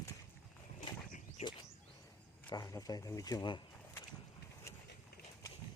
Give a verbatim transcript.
Kahanap tayo ng medyo ma